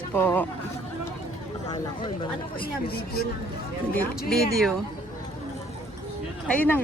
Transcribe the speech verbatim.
Po. Akala ko, ibang video. Video. Ayun ang